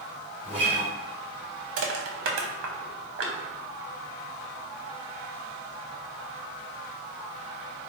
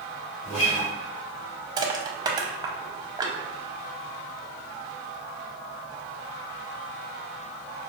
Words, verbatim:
(no speech)